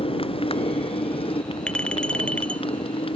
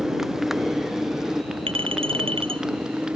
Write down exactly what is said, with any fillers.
(no speech)